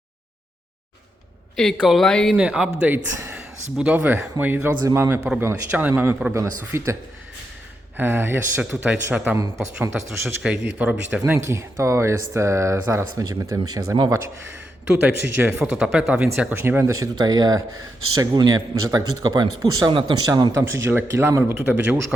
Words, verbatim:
I kolejny update z budowy. Moi drodzy, mamy porobione ściany, mamy porobione sufity. E, jeszcze tutaj trzeba tam posprzątać troszeczkę i porobić te wnęki. To jest, e, zaraz będziemy tym się zajmować. Tutaj przyjdzie fototapeta, więc jakoś nie będę się tutaj e, szczególnie, że tak brzydko powiem, spuszczał nad tą ścianą. Tam przyjdzie lekki lamel, bo tutaj będzie łóżko